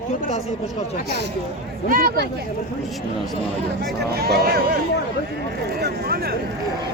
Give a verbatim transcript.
to'rttasiga qo'shqocha. uch million so'mga sog' bor.